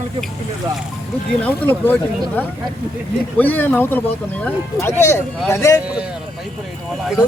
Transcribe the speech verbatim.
దీని అవతల ఫ్లోటింగ్ ఉందా? ఈ పొయ్యి అవతల పోతున్నాయా? అదే అదే